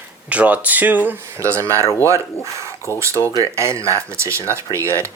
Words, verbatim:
Draw two, doesn't matter what. Oof, Ghost Ogre and Mathematician, that's pretty good.